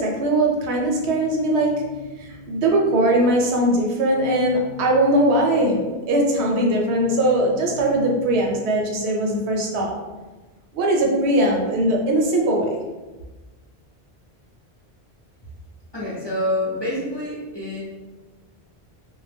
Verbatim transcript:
exactly what kind of scares me, like the recording might sound different and I don't know why it's sounding different. So just start with the preamps that you said was the first stop. What is a preamp in the in a simple way? Okay, so basically it